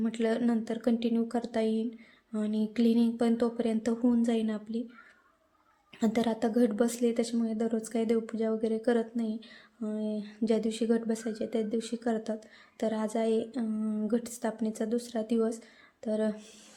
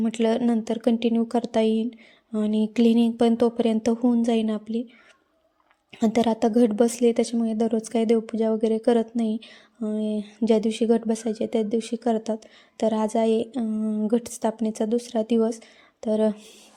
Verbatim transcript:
म्हटलं नंतर कंटिन्यू करता येईल आणि क्लिनिंग पण तोपर्यंत होऊन जाईन आपली. तर आता घट बसले त्याच्यामुळे दररोज काही देवपूजा वगैरे करत नाही. ज्या दिवशी घट बसायचे त्याच दिवशी करतात. तर आज आहे घटस्थापनेचा दुसरा दिवस. तर